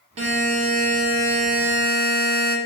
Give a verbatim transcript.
(no speech)